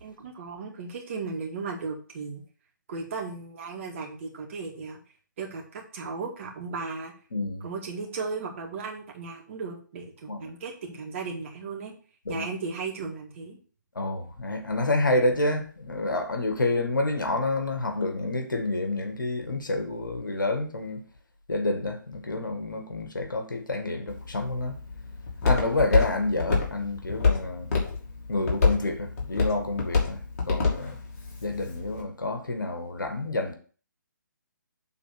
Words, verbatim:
Em cũng có khuyến khích thêm là nếu như mà được thì cuối tuần nhà anh mà rảnh thì có thể ờ, đưa cả các cháu, cả ông bà có Ừm. một chuyến đi chơi hoặc là bữa ăn tại nhà cũng được để kiểu gắn kết tình cảm gia đình lại hơn ấy. Nhà Đúng. em thì hay thường làm thế. Ồ, hay, anh nó thấy hay đó chứ. Ờ, nhiều khi mấy đứa nhỏ nó, nó học được những cái kinh nghiệm, những cái ứng xử của người lớn trong gia đình đó, kiểu nó, nó cũng sẽ có cái trải nghiệm trong cuộc sống của nó. Anh đúng là cái này anh dở, anh kiểu là người của công việc, chỉ lo công việc thôi. Còn gia đình nếu mà có khi nào rảnh dành